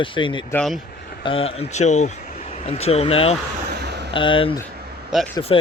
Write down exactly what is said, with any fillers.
seen it done uh, until until now, and that's the fair